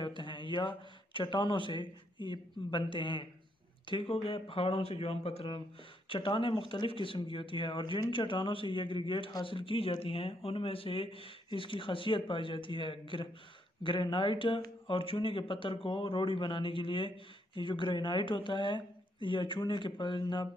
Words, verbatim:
होते हैं या चट्टानों से बनते हैं। ठीक हो गया। पहाड़ों से जो आम पत्थर चट्टानें मुख्तलिफ़ किस्म की होती है और जिन चट्टानों से ये एग्रीगेट हासिल की जाती हैं उनमें से इसकी खासियत पाई जाती है। ग्रेनाइट और चूने के पत्थर को रोड़ी बनाने के लिए ये जो ग्रेनाइट होता है या चूने के